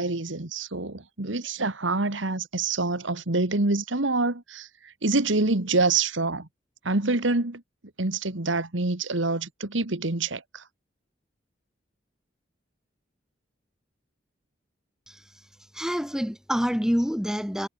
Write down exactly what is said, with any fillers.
reason. So, maybe the heart has a sort of built-in wisdom, or is it really just strong, unfiltered instinct that needs logic to keep it in check? I would argue that the